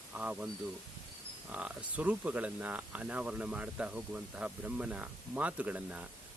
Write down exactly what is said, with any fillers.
ಆ ಒಂದು ಸ್ವರೂಪಗಳನ್ನು ಅನಾವರಣ ಮಾಡ್ತಾ ಹೋಗುವಂತಹ ಬ್ರಹ್ಮನ ಮಾತುಗಳನ್ನು